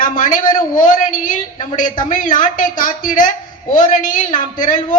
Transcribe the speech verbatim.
நாம் அனைவரும் ஓரணியில் நம்முடைய தமிழ்நாட்டை காத்திட ஓரணியில் நாம் திரள்வோம்.